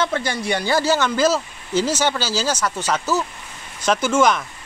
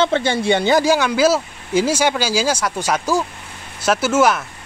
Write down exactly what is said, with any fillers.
Perjanjiannya dia ngambil ini, saya perjanjiannya satu satu satu dua.